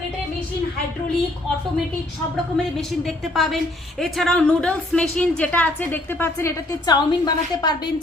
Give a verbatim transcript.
Machine, hydraulic, automatic সব রকমের machine দেখতে পাবেন। এছাড়াও নুডলস মেশিন যেটা আছে দেখতে পাচ্ছেন, এটাতে চাউমিন বানাতে পারবেন,